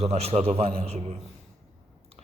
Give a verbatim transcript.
do naśladowania, żeby